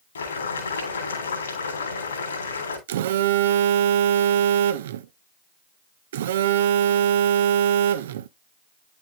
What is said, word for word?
(no speech)